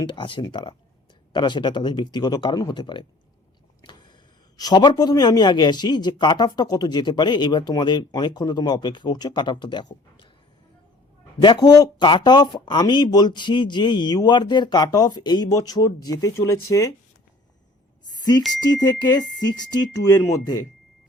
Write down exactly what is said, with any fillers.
আছেন তারা তারা সেটা তাদের ব্যক্তিগত কারণ হতে পারে। সবার প্রথমে আমি আগে আসি যে কাট অফটা কত যেতে পারে। এবার তোমাদের অনেকক্ষণ তোমরা অপেক্ষা করছো, কাট অফটা দেখো। দেখো কাট অফ আমি বলছি যে ইউআরদের কাট অফ এই বছর যেতে চলেছে সিক্সটি থেকে সিক্সটি টু এর মধ্যে।